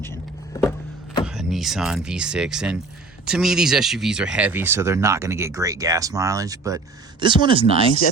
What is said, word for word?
A Nissan V six, and to me these S U Vs are heavy, so they're not going to get great gas mileage, but this one is nice.